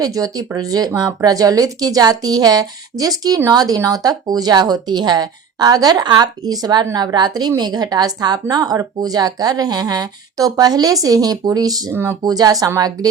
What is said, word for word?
ज्योति प्रज्वलित की जाती है, जिसकी नौ दिनों तक पूजा होती है। अगर आप इस बार नवरात्रि में घट स्थापना और पूजा कर रहे हैं तो पहले से ही पूरी पूजा सामग्री